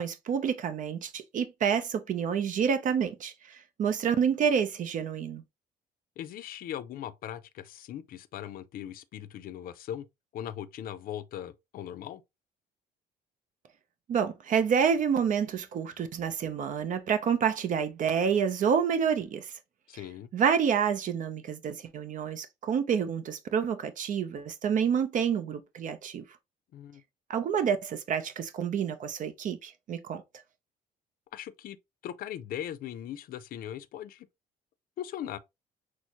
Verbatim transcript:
publicamente e peça opiniões diretamente, mostrando interesse genuíno. Existe alguma prática simples para manter o espírito de inovação quando a rotina volta ao normal? Bom, reserve momentos curtos na semana para compartilhar ideias ou melhorias. Sim. Variar as dinâmicas das reuniões com perguntas provocativas também mantém o grupo criativo. Hum, Alguma dessas práticas combina com a sua equipe? Me conta. Acho que trocar ideias no início das reuniões pode funcionar.